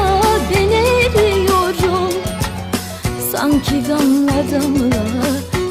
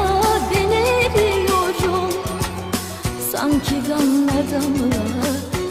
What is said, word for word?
Ben eriyorum sanki damla damla